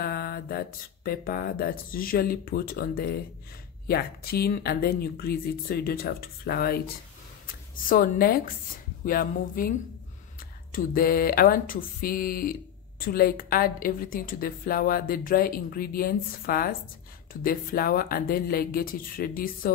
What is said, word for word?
uh, that pepper that's usually put on the yeah tin, and then you grease it so you don't have to flour it. So next we are moving to the I want to feed to like add everything to the flour, the dry ingredients first to the flour, and then like get it ready. So